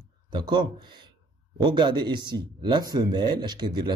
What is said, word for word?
D'accord? Regardez ici, la femelle, اش كدير la